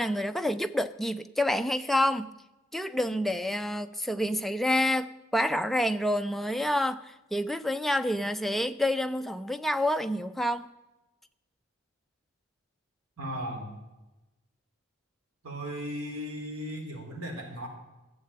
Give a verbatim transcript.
là người đó có thể giúp được gì cho bạn hay không, chứ đừng để uh, sự việc xảy ra quá rõ ràng rồi mới uh, giải quyết với nhau thì nó sẽ gây ra mâu thuẫn với nhau á, bạn hiểu không? Ờ, tôi hiểu vấn đề bạn nói.